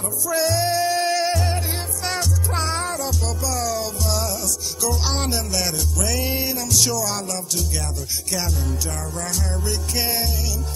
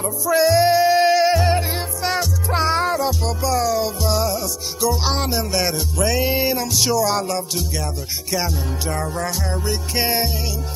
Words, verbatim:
afraid if there's a cloud up above us. Go on and let it rain. I'm sure our love together can endure a hurricane.